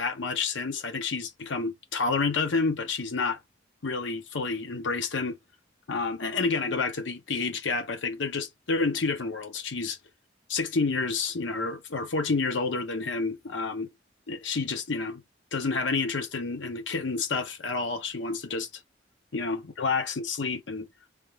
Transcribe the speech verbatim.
that much since. I think she's become tolerant of him, but she's not really fully embraced him. Um, and, and again, I go back to the, the age gap. I think they're just, they're in two different worlds. She's sixteen years, you know, or, or fourteen years older than him. Um, she just, you know, doesn't have any interest in, in the kitten stuff at all. She wants to just, you know, relax and sleep. And